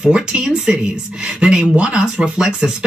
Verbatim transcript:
fourteen cities. The name One Us reflects a